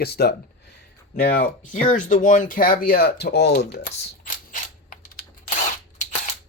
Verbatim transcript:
a stud. Now, here's the one caveat to all of this.